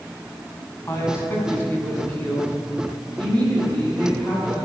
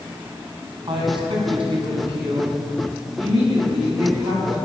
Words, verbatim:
I expected people to feel immediately they had a